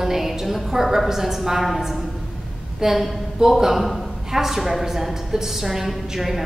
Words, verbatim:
age and the court represents modernism, then Bolcom has to represent the discerning jury member.